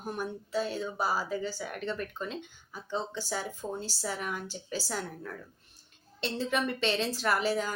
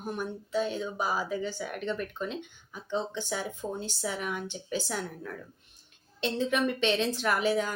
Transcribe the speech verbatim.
మొహం అంతా ఏదో బాధగా సాడ్గా పెట్టుకొని అక్క ఒక్కసారి ఫోన్ ఇస్తారా అని చెప్పేసి అని అన్నాడు. ఎందుకురా మీ పేరెంట్స్ రాలేదా